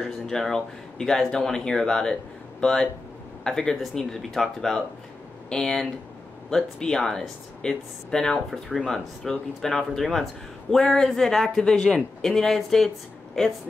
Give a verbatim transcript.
in general. You guys don't want to hear about it, but I figured this needed to be talked about. And let's be honest, it's been out for three months. Thriller Pete's been out for three months. Where is it, Activision? In the United States, it's